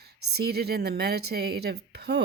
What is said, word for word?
seated in the meditative pose.